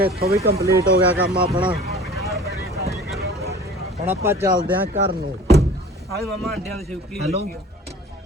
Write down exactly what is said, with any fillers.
ਇੱਥੋਂ ਵੀ ਕੰਪਲੀਟ ਹੋ ਗਿਆ ਕੰਮ ਆਪਣਾ। ਹੁਣ ਆਪਾਂ ਚੱਲਦੇ ਆਂ ਘਰ ਨੂੰ। ਆਹ ਮਾਮਾ ਅੰਡਿਆਂ ਦੀ ਸ਼ੌਕੀ। ਹੈਲੋ